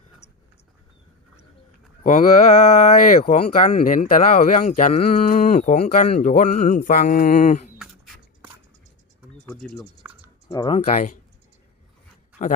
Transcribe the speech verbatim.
ของเอ้ยของกันเห็นแต่เล่าเวียงจันทร์ของกันอยู่คนฟังออกร่างกาย